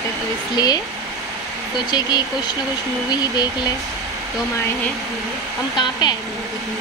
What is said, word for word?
तो इसलिए सोचे कि कुछ ना कुछ मूवी ही देख ले, तो हम आए हैं। हम कहाँ पे आए मूवी देखने?